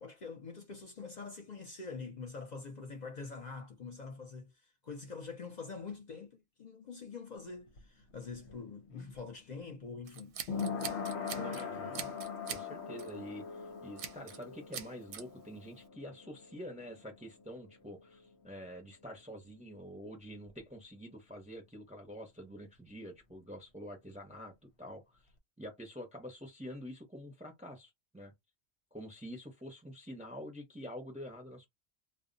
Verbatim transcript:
Eu acho que muitas pessoas começaram a se conhecer ali, começaram a fazer, por exemplo, artesanato, começaram a fazer coisas que elas já queriam fazer há muito tempo que não conseguiam fazer, às vezes por falta de tempo, ou enfim. Com certeza, e, e cara, sabe o que que é mais louco? Tem gente que associa, né, essa questão, tipo, é, de estar sozinho ou de não ter conseguido fazer aquilo que ela gosta durante o dia, tipo, igual você falou, artesanato e tal, e a pessoa acaba associando isso como um fracasso, né? Como se isso fosse um sinal de que algo deu errado na